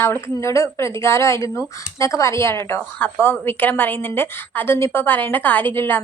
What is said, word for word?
അവൾക്ക് നിന്നോട് പ്രതികാരമായിരുന്നു എന്നൊക്കെ പറയുകയാണ് കേട്ടോ. അപ്പോൾ വിക്രം പറയുന്നുണ്ട്, അതൊന്നും ഇപ്പോൾ പറയേണ്ട കാര്യമില്ലല്ലോ